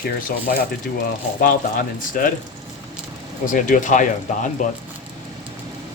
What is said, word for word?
here, so I might have to do a 荷包蛋 instead. I was going to do a Thai young dan, but